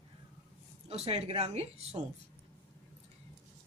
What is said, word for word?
और साठ ग्राम ये सौंफ।